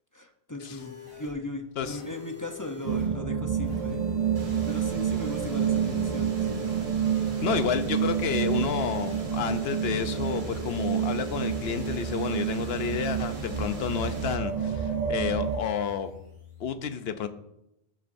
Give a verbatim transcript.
Uy, uy, uy. Entonces, en, en mi caso lo, lo dejo simple. Pero sí, sí me gusta igual las animaciones. No, igual yo creo que uno antes de eso, pues como habla con el cliente, le dice, bueno, yo tengo tal idea, de pronto no es tan eh, o, útil de pronto